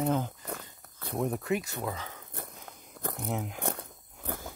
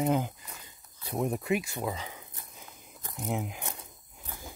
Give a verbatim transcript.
you know, to where the creeks were. And